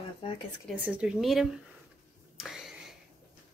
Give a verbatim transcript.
Lavar, que as crianças dormiram.